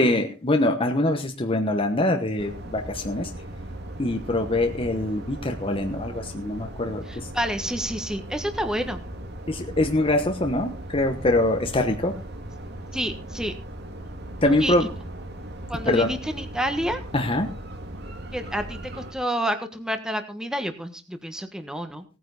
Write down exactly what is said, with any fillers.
Eh, bueno, alguna vez estuve en Holanda de vacaciones y probé el bitterballen o algo así, no me acuerdo. Es, Vale, sí, sí, sí. Eso está bueno. es, es muy grasoso, ¿no? Creo, pero está rico. Sí, sí. También Oye, ¿y probé, cuando perdón. viviste en Italia, Ajá. que a ti te costó acostumbrarte a la comida? Yo pues yo pienso que no, ¿no?